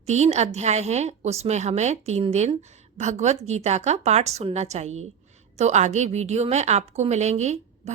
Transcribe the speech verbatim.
तीन अध्याय हैं, उसमें हमें तीन दिन भगवत गीता का पाठ सुनना चाहिए। तो आगे वीडियो में आपको मिलेंगे।